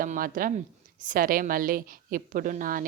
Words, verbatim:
మాత్రం సరే మళ్ళీ ఇప్పుడు నాని